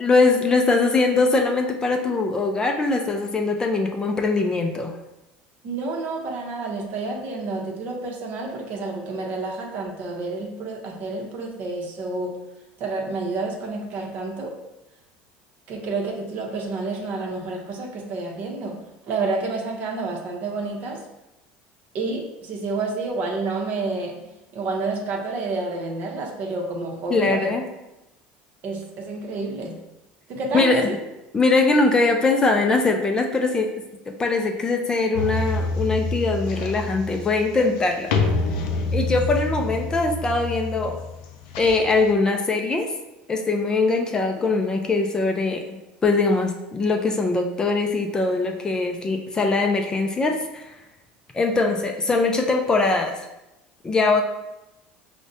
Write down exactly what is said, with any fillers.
¿Lo es, lo estás haciendo solamente para tu hogar o lo estás haciendo también como emprendimiento? No, no, para nada, lo estoy haciendo a título personal porque es algo que me relaja tanto ver el pro- hacer el proceso, o sea, me ayuda a desconectar tanto que creo que a título personal es una de las mejores cosas que estoy haciendo. La verdad que me están quedando bastante bonitas y si sigo así igual no me, igual no descarto la idea de venderlas, pero como hobby Claro. es, es increíble. ¿Tú qué tal? Mira, mira que nunca había pensado en hacer velas, pero sí parece que es ser una, una actividad muy relajante. Voy a intentarlo. Y yo por el momento he estado viendo eh, algunas series. Estoy muy enganchada con una que es sobre, pues digamos, lo que son doctores y todo lo que es li- sala de emergencias. Entonces, son ocho temporadas. Ya